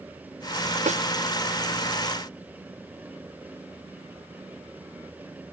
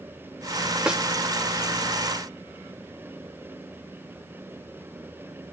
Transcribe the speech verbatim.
(no speech)